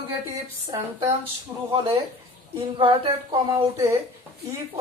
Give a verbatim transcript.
conjugative sentence শুরু হলে inverted comma উঠে ই